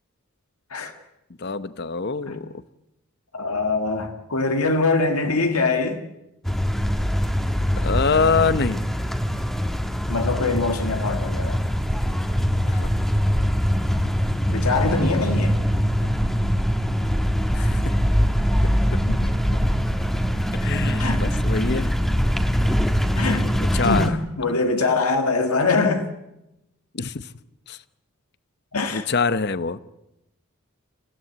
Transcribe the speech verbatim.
बताओ बताओ। आ, कोई रियल वर्ल्ड एंटिटी है क्या है ये? आ, नहीं। मतलब कोई इमोशन या थॉट वगैरह? विचार ही तो नहीं है भाई ये। बस वही है। विचार। मुझे विचार आया था इस बारे में। विचार है वो।